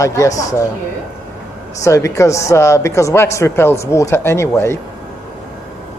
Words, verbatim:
I guess uh, so because uh, because wax repels water anyway.